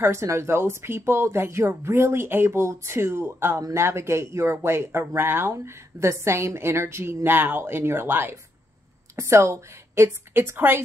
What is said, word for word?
person or those people that you're really able to um, navigate your way around the same energy now in your life. So it's, it's crazy.